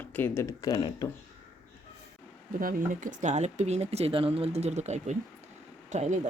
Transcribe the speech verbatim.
ഒക്കെ ഇതെടുക്കുകയാണ് കേട്ടോ. ഇത് ആ വീനക്ക് സ്കാലപ്പ് വീനക്ക് ചെയ്താണ്, ഒന്ന് വലുതും ചെറുതൊക്കെ ആയിപ്പോയി. ട്രയൽ ചെയ്താൽ